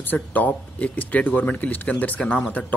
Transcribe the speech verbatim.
सबसे टॉप एक state government की लिस्ट के अंदर इसका नाम आता है।